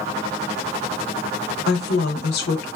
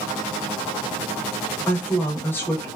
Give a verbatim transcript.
I flew on this road